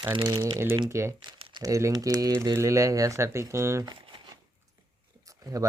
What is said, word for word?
आणि लिंकी आहे. लिंकी दिलेल्या आहे ह्यासाठी की हे बा